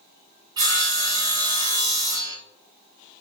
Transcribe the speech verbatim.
(no speech)